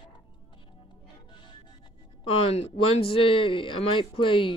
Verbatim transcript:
On Wednesday, I might play